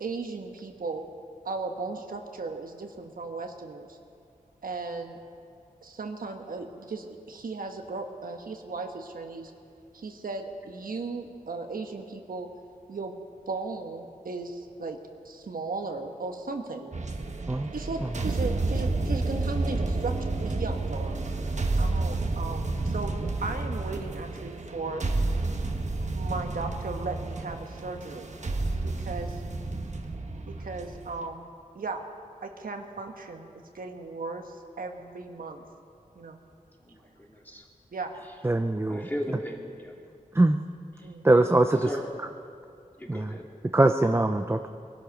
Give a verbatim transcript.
Asian people, our bone structure is different from Westerners, and sometimes uh, because he has a girl, uh, his wife is Chinese. He said, "You uh, Asian people, your bone is like smaller or something." 就说就是就是就是跟他们那种 structure 不一样，知道吗？然后um, so I'm waiting actually for my doctor let me have a surgery because because um yeah I can't function. It's getting worse every month, you know. Oh my goodness. Yeah. Then you. I feel the pain. Yeah. There is also this. You yeah, because you know I'm a doctor.